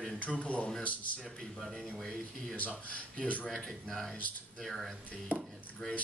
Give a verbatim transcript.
in Tupelo, Mississippi, but anyway, he is, uh, he is recognized there at the, at the Grace